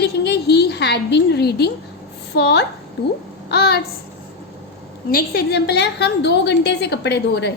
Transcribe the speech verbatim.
लिखेंगे he had been reading for two hours. Next example है हम दो घंटे से कपड़े धो रहे